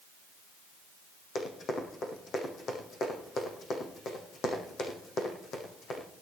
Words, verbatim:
(no speech)